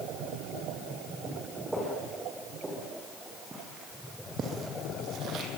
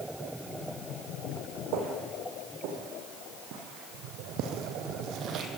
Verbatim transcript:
(no speech)